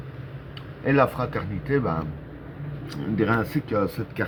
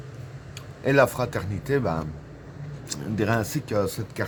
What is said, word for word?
Et la fraternité, ben, on dirait ainsi que cette carte